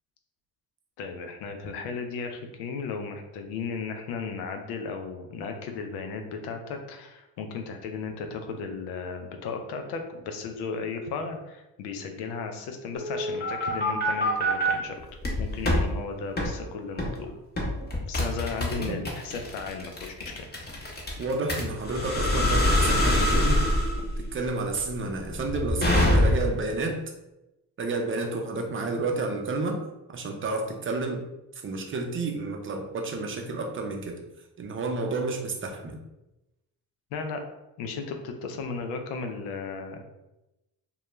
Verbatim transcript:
طيب احنا في الحالة دي يا أخي كريم، لو محتاجين إن احنا نعدل أو نأكد البيانات بتاعتك، ممكن تحتاج إن انت تاخد البطاقة بتاعتك بس تزور أي فرع بيسجلها على السيستم، بس عشان يتأكد إن انت مالك الوطن مش أكتر. ممكن يكون هو ده بس كل المطلوب. بس أنا ظاهر عندي إن الحساب فعال مفيهوش مشكلة. واضح ان حضرتك اصلا بتتكلم على اساس ان انا يا فندم لو سمحت راجع البيانات، راجع البيانات وحضرتك معايا دلوقتي على المكالمه عشان تعرف تتكلم في مشكلتي، ما تلخبطش المشاكل اكتر من كده، لان هو الموضوع مش مستحمل. لا لا، مش انت بتتصل من الرقم